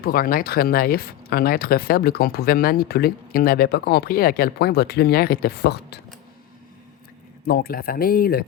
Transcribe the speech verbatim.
Pour un être naïf, un être faible qu'on pouvait manipuler, il n'avait pas compris à quel point votre lumière était forte. Donc, la famille, le